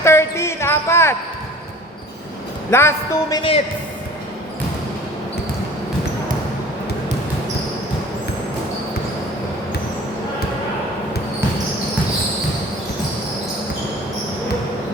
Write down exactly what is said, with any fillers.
thirteen, apat. Last two minutes.